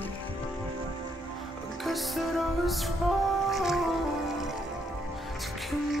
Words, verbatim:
I guess that I was wrong to keep